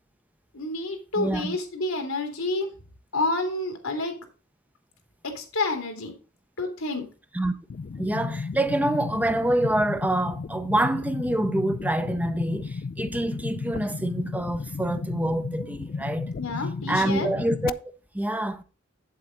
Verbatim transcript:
need to Yeah. waste the energy on uh, like extra energy to think. Yeah, like you know, whenever you're uh, uh, one thing you do it right in a day, it'll keep you in a sync uh, for throughout the day, right? Yeah, please And share. uh, you said, yeah,